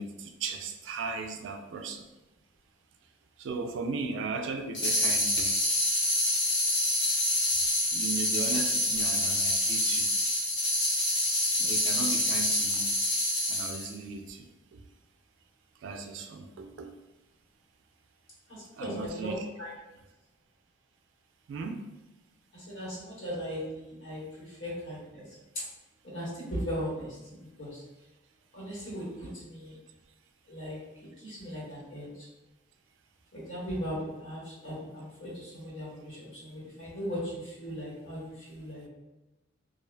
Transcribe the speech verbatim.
is to chastise that person. So for me, I actually prefer kindness. You may be honest with me and I might hate you, but you cannot be kind to me and I'll easily hate you. That's just for me. As much as I like, Hmm? I said as much as I I prefer kindness, but I still prefer honesty because honesty will put me like it gives me like an edge. For example, if I'm, I have, I'm, I'm afraid to somebody, I'm unsure of somebody. If I know what you feel like, how you feel like,